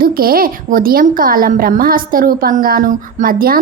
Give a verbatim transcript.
అందుకే ఉదయం కాలం బ్రహ్మహస్త రూపంగాను, మధ్యాహ్నం